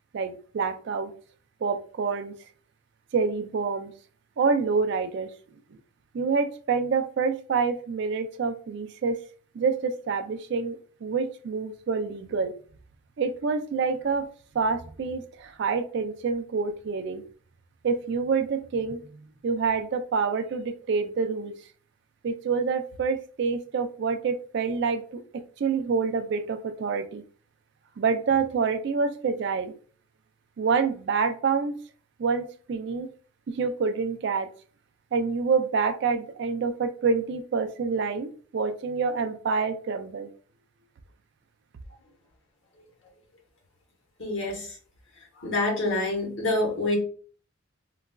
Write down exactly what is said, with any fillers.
like blackouts, popcorns, cherry bombs, or lowriders. You had spent the first five minutes of recess just establishing which moves were legal. It was like a fast paced, high tension court hearing. If you were the king, you had the power to dictate the rules, which was our first taste of what it felt like to actually hold a bit of authority. But the authority was fragile. One bad bounce, one spinny you couldn't catch, and you were back at the end of a twenty person line watching your empire crumble. Yes, that line, the wait